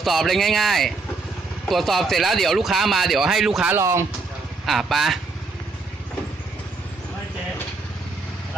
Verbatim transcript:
ตรวจสอบเลยง่ายๆตรวจสอบเสร็จแล้วเดี๋ยวลูกค้ามาเดี๋ยวให้ลูกค้าลองอ่ะปะ